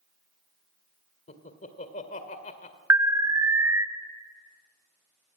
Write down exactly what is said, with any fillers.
(no speech)